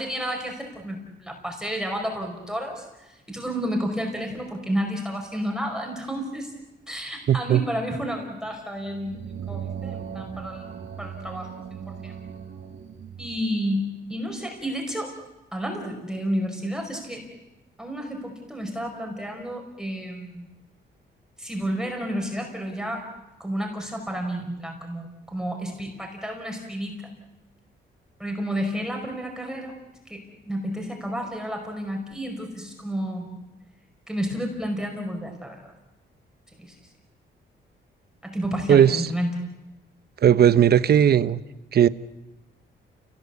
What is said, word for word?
tenía nada que hacer, pues me la pasé llamando a productoras y todo el mundo me cogía el teléfono porque nadie estaba haciendo nada. Entonces, a mí, para mí fue una ventaja el, el COVID, ¿eh? para, el, para el trabajo, cien por ciento. Y, y no sé, y de hecho, hablando de, de universidad, es que aún hace poquito me estaba planteando eh, si volver a la universidad, pero ya como una cosa para mí, en plan, como, como para quitarme una espinita. Porque como dejé la primera carrera, es que me apetece acabarla y ahora la ponen aquí, entonces es como que me estuve planteando volver, la verdad. Sí, sí, sí. A tiempo parcial, Pues, evidentemente. pues, pues mira que, que